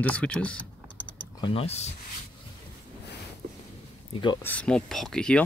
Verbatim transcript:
The switches, quite nice. You got a small pocket here.